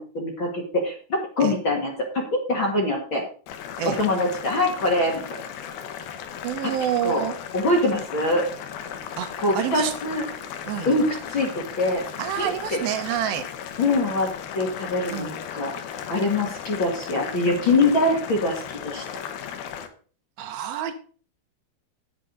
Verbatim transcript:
って見かけて、パピコみえたいなやつをパキって半分に折って、えお友達と、はい、これ、おパピコ、お。覚えてます？あ、こう、ありま2す。つ、うん。うん、くっついてて、パああ、あキって、りますね。はい。麺を割って食べるのとか、あれも好きだし、あと雪見大福が好きでした。はい。